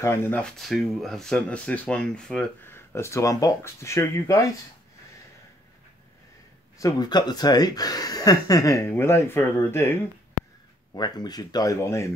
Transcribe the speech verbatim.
kind enough to have sent us this one for us to unbox to show you guys. So we've cut the tape. Without further ado, I reckon we should dive on in.